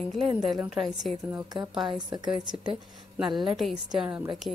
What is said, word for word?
എങ്കിൽ എന്തായാലും ട്രൈ ചെയ്ത് നോക്കുക. പായസമൊക്കെ വെച്ചിട്ട് നല്ല ടേസ്റ്റാണ് നമ്മുടെ കേക്ക്.